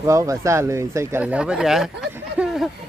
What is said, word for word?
เว้าภาษาเลยใส่กันแล้วปะจ๊ะ